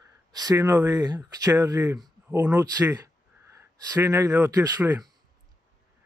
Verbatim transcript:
sinovi, kćeri, unuci, svi negdje otišli.